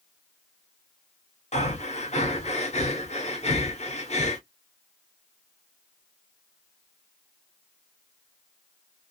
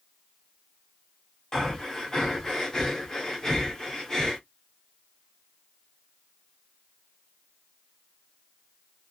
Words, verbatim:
(no speech)